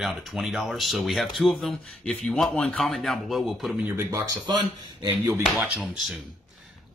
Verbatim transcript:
down to twenty dollars. So we have two of them. If you want one, comment down below. We'll put them in your big box of fun, and you'll be watching them soon.